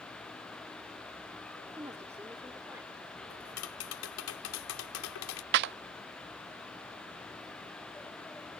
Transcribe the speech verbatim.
You must have seen me from the front.